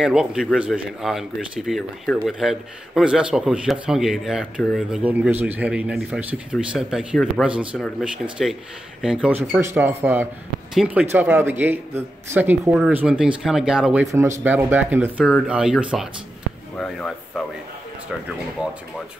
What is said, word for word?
And welcome to Grizz Vision on Grizz T V. We're here with head women's basketball coach Jeff Tungate after the Golden Grizzlies had a ninety-five sixty-three setback here at the Breslin Center at Michigan State. And coach, first off, uh, team played tough out of the gate. The second quarter is when things kind of got away from us, battled back in the third. Uh, your thoughts? Well, you know, I thought we started dribbling the ball too much.